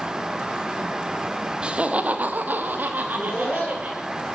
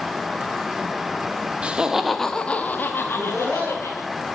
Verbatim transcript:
(no speech)